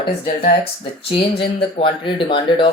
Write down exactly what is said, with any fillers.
What is delta X? The change in the quantity demanded of